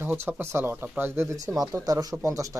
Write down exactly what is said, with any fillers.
হচ্ছে আপনার সালোয়ারটা প্রাইস দিয়ে দিচ্ছি মাত্র তেরোশো পঞ্চাশ টাকা।